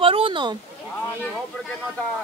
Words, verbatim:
por uno. Ah, no, porque no está...